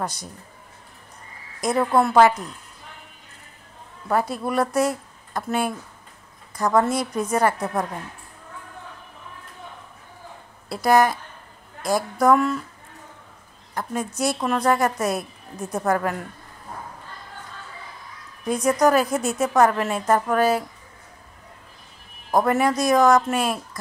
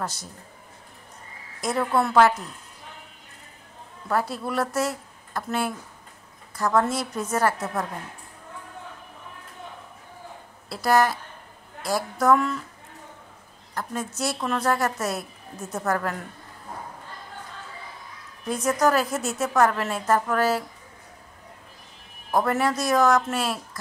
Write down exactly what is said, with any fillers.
পাশে এরকম বাটি বাটিগুলোতে আপনি খাবার নিয়ে ফ্রিজে রাখতে পারবেন। এটা একদম আপনি যে কোনো জায়গাতে দিতে পারবেন। ফ্রিজে তো রেখে দিতে পারবেন, তারপরে ওভেনে দিয়েও আপনি